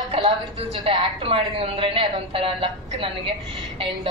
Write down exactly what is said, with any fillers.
ಕಲಾವಿದ್ರ ಜೊತೆ ಆಕ್ಟ್ ಮಾಡಿದೀನಿ ಅಂದ್ರೇನೆ ಅದೊಂಥರ ಲಕ್ ನನಗೆ. ಅಂಡ್